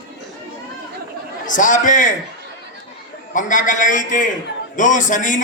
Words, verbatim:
Sabi, manggagalaiti doon sa Nino